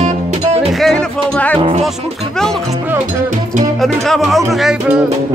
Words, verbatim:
Meneer Gele van, hij heeft vast goed geweldig gesproken. En nu gaan we ook nog even